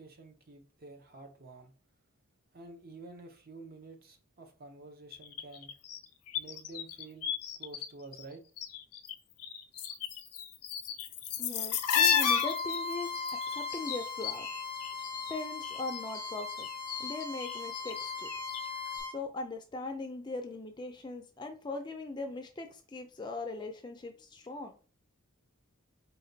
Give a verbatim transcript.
Conversation keep their heart warm, and even a few minutes of conversation can make them feel close to us, right? Yes, and another thing is accepting their flaws. Parents are not perfect, they make mistakes too. So, understanding their limitations and forgiving their mistakes keeps our relationship strong.